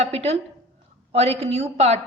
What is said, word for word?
capital और एक new part